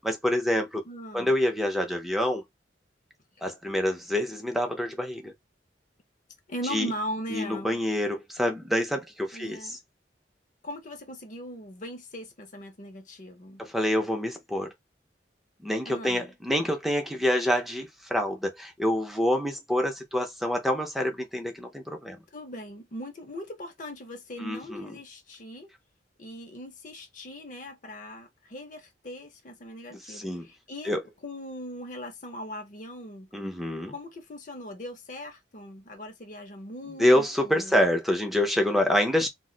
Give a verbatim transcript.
Mas, por exemplo, quando Hum. eu ia viajar de avião, as primeiras vezes me dava dor de barriga. É De normal, ir no né. banheiro, sabe. Daí sabe o que que eu É. fiz? Como que você conseguiu vencer esse pensamento negativo? Eu falei: "Eu vou me expor, nem que eu Hum. tenha nem que eu tenha que viajar de fralda, eu vou me expor à situação até o meu cérebro entender que não tem problema". Tudo bem. Muito muito importante você não Uhum. desistir e insistir, né, pra reverter esse pensamento negativo. Sim, E eu com relação ao avião, Uhum. como que funcionou? Deu certo? Agora você viaja Deu super muito? certo. Hoje em dia eu chego no ainda